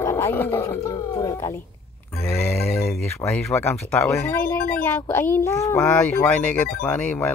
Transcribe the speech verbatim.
Ayun lang ronde puro kali. Eh, yes pa, yes pa kam sa tao eh. Ay, ay, ay, ay, ayun lang. Yes pa, yes pa, ini kita ni.